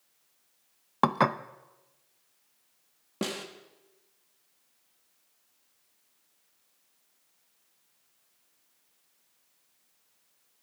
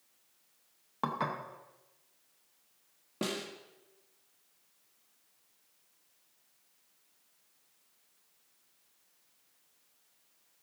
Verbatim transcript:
(no speech)